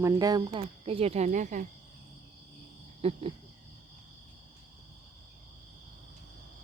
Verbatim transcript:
เหมือนเดิมค่ะก็อยู่แถวนี้ค่ะ